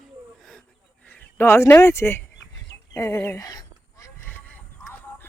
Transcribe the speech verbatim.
Toss নেমেছে।